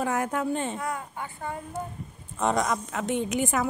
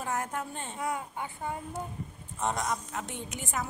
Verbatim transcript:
बनाया था हमने। हाँ, और सांभर। और अब अभी इडली सांभर।